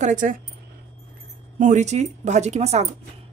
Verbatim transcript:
करायचं आहे, मोहरीची भाजी किंवा साग